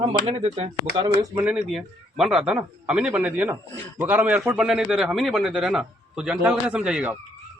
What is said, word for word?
हम बनने नहीं देते हैं, बोकारो में बनने नहीं दिए, बन रहा था ना, हम ही नहीं बनने दिए ना, बोकारो में एयरपोर्ट बनने नहीं दे रहे, हम ही नहीं बनने दे रहे ना, तो जनता को कैसे समझाइएगा आप?